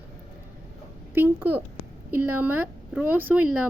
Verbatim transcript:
பிங்க்கும் இல்லாமல் ரோஸும் இல்லாமல்